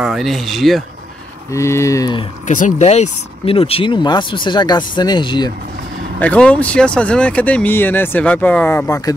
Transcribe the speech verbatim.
a energia. E questão de dez minutinhos no máximo você já gasta essa energia. É como se estivesse fazendo uma academia, né? Você vai para uma academia